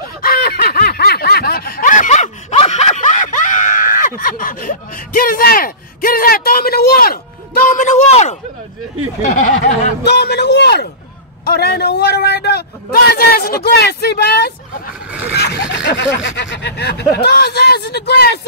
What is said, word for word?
Get his ass! Get his ass! Throw him in the water! Throw him in the water! Throw him in the water! Oh, there ain't no water right there? Throw his ass in the grass, Seabass! Throw his ass in the grass!